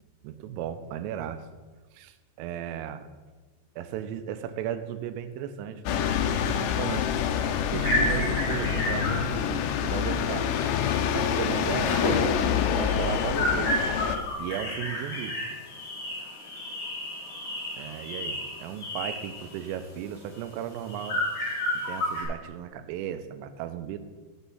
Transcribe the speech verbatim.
Muito bom, maneiraço. É, essa, essa pegada de zumbi é bem interessante. E é um filme de zumbi. É, e aí? É um pai que tem que proteger a filha, só que ele é um cara normal. Não tem essa de dar tiro na cabeça, matar zumbi.